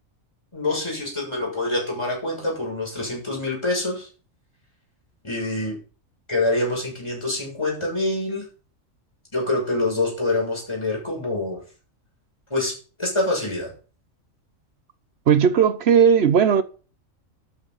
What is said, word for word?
No sé si usted me lo podría tomar a cuenta por unos trescientos mil pesos y quedaríamos en quinientos cincuenta mil. Yo creo que los dos podríamos tener como, pues, esta facilidad. Pues yo creo que, bueno.